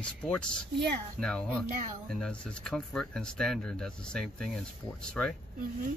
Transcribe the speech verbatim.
Sports? Yeah. Now, huh? And now. And that's comfort and standard. That's the same thing in sports, right? Mm-hmm.